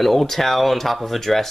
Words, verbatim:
an old towel on top of a dress.